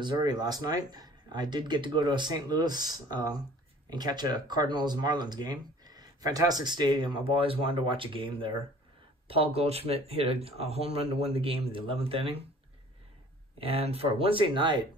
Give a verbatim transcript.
Missouri last night. I did get to go to Saint Louis uh, and catch a Cardinals-Marlins game. Fantastic stadium. I've always wanted to watch a game there. Paul Goldschmidt hit a, a home run to win the game in the eleventh inning. And for Wednesday night,